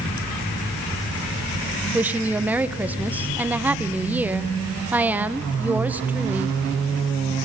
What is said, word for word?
Wishing you a Merry Christmas and a Happy New Year. I am yours truly,